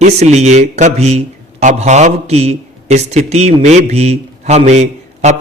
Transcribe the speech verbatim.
इसलिए कभी अभाव की स्थिति में भी हमें